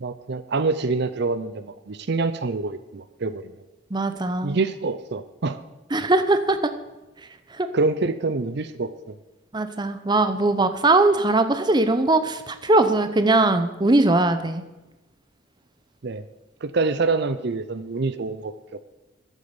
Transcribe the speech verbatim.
막 그냥 아무 집이나 들어갔는데 막 우리 식량 창고가 있고 막 그래버리면 맞아. 이길 수가 없어. 그런 캐릭터는 이길 수가 없어. 맞아. 막, 뭐, 막 싸움 잘하고 사실 이런 거 다 필요 없어요. 그냥 운이 좋아야 돼. 네. 끝까지 살아남기 위해서는 운이 좋은 것밖에 없어.